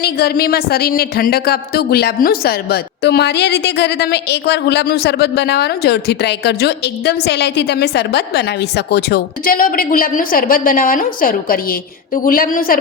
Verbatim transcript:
ગરમીમાં શરીરને ઠંડક આપતું ગુલાબનું શરબત। તો મારી આ રીતે ઘરે તમે એકવાર ગુલાબનું શરબત બનાવવાનું જરૂરથી ટ્રાય કરજો, એકદમ સહેલાઈથી તમે શરબત બનાવી શકો છો। તો ચાલો આપણે ગુલાબનું શરબત બનાવવાનું શરૂ કરીએ। તો ગુલાબનું